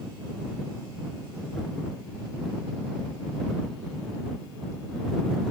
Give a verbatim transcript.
(no speech)